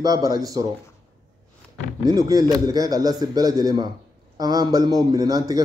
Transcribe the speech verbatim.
Ba baraji sɔrɔ nin nu kun ye ladilikan ka lase bɛɛ lajɛlen ma an k'an balimaw minɛ n'an tɛgɛ